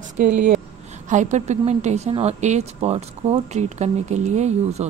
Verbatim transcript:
इसके लिए hyper pigmentation और एज स्पॉट्स को ट्रीट करने के लिए यूज़ होता है।